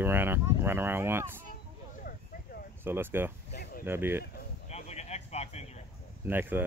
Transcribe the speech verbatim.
Ran, ran around once. So let's go. That'll be it. Sounds like an Xbox injury. Next up.